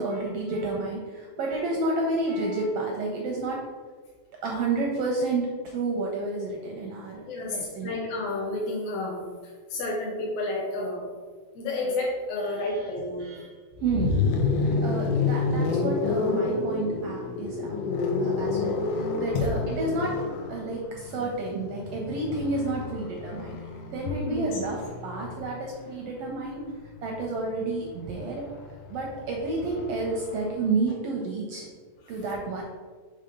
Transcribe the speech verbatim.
already determined, but it is not a very rigid path. Like it is not a hundred percent true whatever is written in our Yes, destiny. like uh, meeting uh, certain people at uh, the exact uh, right time. Hmm. Uh, that that's what uh, my point uh, is uh, uh, as well. That uh, it is not uh, like certain. Like everything is not predetermined. There may be a Yes. rough path that is predetermined, that is already there, but everything else that you need to reach to that one